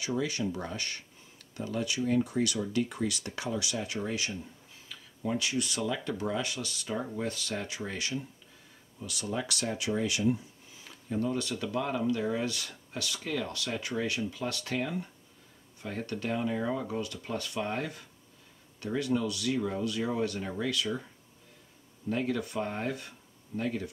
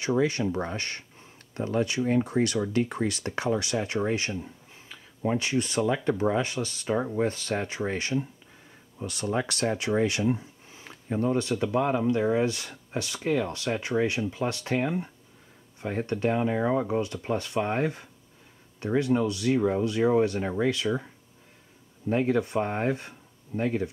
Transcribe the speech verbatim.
saturation brush that lets you increase or decrease the color saturation. Once you select a brush, let's start with saturation. We'll select saturation. You'll notice at the bottom there is a scale, saturation plus ten. If I hit the down arrow, it goes to plus five. There is no zero. Zero is an eraser. Negative five, negative